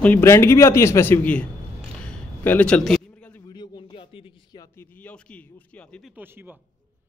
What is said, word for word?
मुझे ब्रांड की भी आती है, स्पेसिफिक की है, पहले चलती थी मेरे ख्याल से वीडियो कौन की आती थी, किसकी आती थी, या उसकी उसकी आती थी तोशिबा,